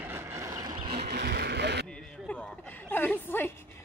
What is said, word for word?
I was like,